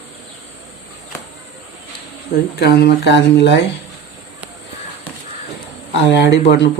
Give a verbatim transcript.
काम में काज मिलाए अगाडि बढ्नु